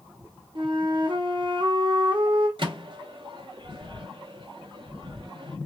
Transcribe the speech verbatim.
(no speech)